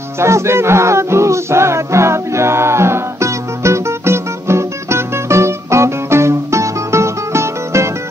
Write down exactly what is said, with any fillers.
Sa Senado, sa Kabya.